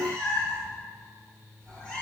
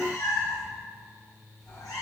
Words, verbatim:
(no speech)